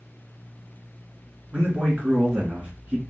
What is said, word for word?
When the boy grew old enough, he